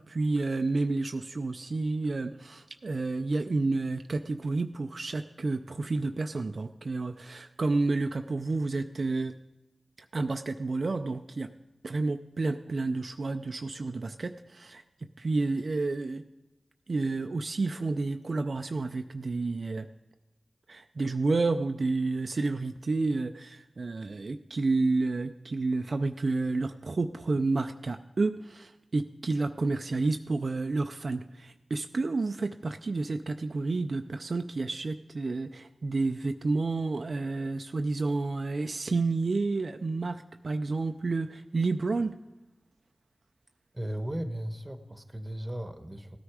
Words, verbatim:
Puis, heu, même les chaussures aussi, heu heu, il y a une catégorie pour chaque, heu, profil de personne. Donc, heu, comme le cas pour vous, vous êtes, heu, un basketballeur, donc il y a vraiment plein, plein de choix de chaussures de basket. Et puis, heu heu, aussi, ils font des collaborations avec des, heu, des joueurs ou des célébrités, heu heu, qu'ils, heu, qu'ils fabriquent, heu, leur propre marque à eux et qui la commercialisent pour, heu, leurs fans. Est-ce que vous faites partie de cette catégorie de personnes qui achètent, heu, des vêtements, heu, soi-disant, heu, signés, marque par exemple LeBron? Euh, ouais, bien sûr, parce que déjà, des choses